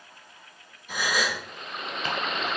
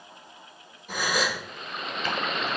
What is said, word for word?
(no speech)